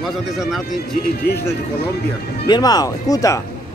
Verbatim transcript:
Más artesanato indígena de Colômbia. Mi irmão, escuta.